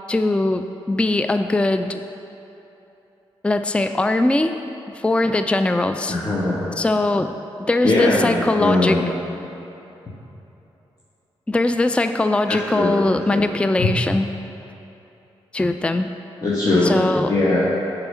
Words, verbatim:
to be a good, let's say, army for the generals. So there's yeah. this psychologic there's this psychological manipulation to them. So yeah.